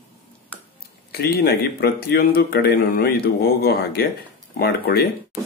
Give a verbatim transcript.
Clean ಆಗಿ ಪ್ರತಿಯೊಂದು ಕಡೆನೂ ಇದು ಹೋಗೋ ಹಾಗೆ ಮಾಡ್ಕೊಳ್ಳಿ.